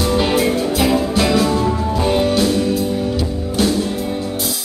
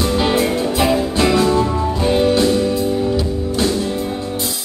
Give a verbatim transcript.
(no speech)